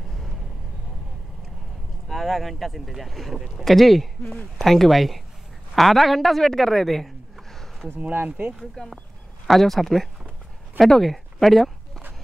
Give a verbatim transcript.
आधा घंटा से इंतजार कर जी। थैंक यू भाई, आधा घंटा से वेट कर रहे थे उस मुड़ान पे। आ जाओ साथ में, बैठोगे? बैठ जाओ।